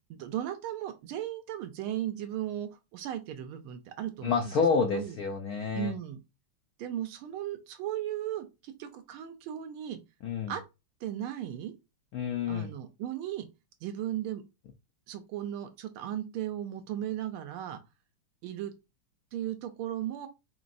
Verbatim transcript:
どどなたも全員多分全員自分を抑えてる部分ってあるとま、思うんですけど、そうですよね。うん。でもそのそういう結局環境に合っうん。てないうんうん。あの、のに、自分でそこのちょっと安定を求めながらいるっていうところも